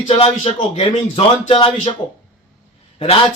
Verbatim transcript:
ચલાવી શકો, gaming zone ચલાવી શકો, રાજ